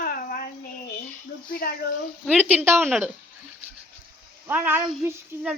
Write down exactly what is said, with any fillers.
వీడు తింటా ఉన్నాడు. వాడు